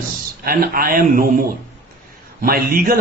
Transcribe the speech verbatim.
and I am no more. My legal